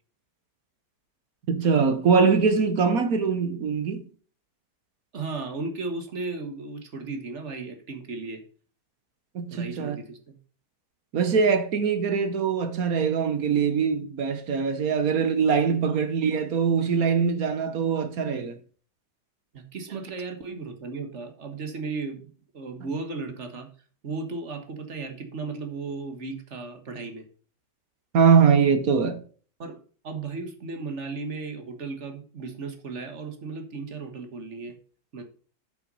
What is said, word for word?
अच्छा, क्वालिफिकेशन कम है फिर उन, उनकी। हाँ, उनके उसने वो छोड़ दी थी ना भाई एक्टिंग के लिए। अच्छा पढ़ाई छोड़ अच्छा। दी थी उसने। वैसे एक्टिंग ही करे तो अच्छा रहेगा, उनके लिए भी बेस्ट है वैसे, अगर लाइन हाँ, पकड़ ली है तो उसी लाइन में जाना तो अच्छा रहेगा। किस्मत का यार कोई भरोसा नहीं होता। अब जैसे मेरी अ, बुआ का लड़का था, वो तो आपको पता है यार कितना मतलब वो वीक था पढ़ाई में। हाँ हाँ, ये तो है। पर अब भाई उसने मनाली में होटल का बिजनेस खोला है और उसने मतलब तीन चार होटल खोल लिए हैं।